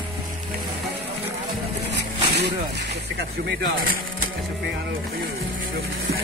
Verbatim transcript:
Dura, dekat tujuh meter. S U V anu,